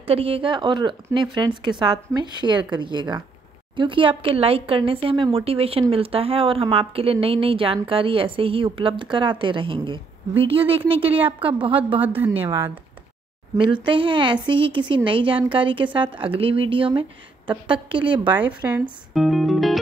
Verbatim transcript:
करिएगा और अपने फ्रेंड्स के साथ में शेयर करिएगा, क्योंकि आपके लाइक करने से हमें मोटिवेशन मिलता है और हम आपके लिए नई नई जानकारी ऐसे ही उपलब्ध कराते रहेंगे। वीडियो देखने के लिए आपका बहुत बहुत धन्यवाद। मिलते हैं ऐसी ही किसी नई जानकारी के साथ अगली वीडियो में। तब तक के लिए बाय फ्रेंड्स।